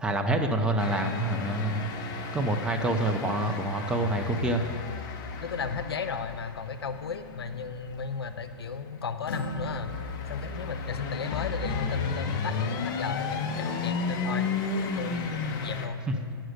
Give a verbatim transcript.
thà làm hết thì còn hơn là làm à, có một hai câu rồi bỏ bỏ câu này câu kia. Nếu tôi làm hết giấy rồi mà còn cái câu cuối mà nhưng nhưng mà tại kiểu còn có năm phút nữa à. Xong cái nếu mà để xin tờ giấy mới thì thông tin lên phát phát giờ chẳng kém được thôi. Dẹp luôn.